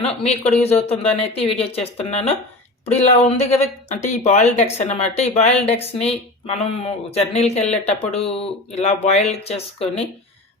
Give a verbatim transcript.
మీకు కూడా యూజ్ అవుతుందని అయితే వీడియో చేస్తున్నాను. ఇప్పుడు ఇలా ఉంది కదా, అంటే ఈ బాయిల్డ్ ఎగ్స్ అన్నమాట. ఈ బాయిల్డ్ ఎగ్స్ని మనం జర్నీలకు వెళ్ళేటప్పుడు ఇలా బాయిల్ చేసుకొని